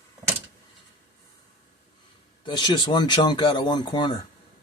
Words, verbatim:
That's just one chunk out of one corner.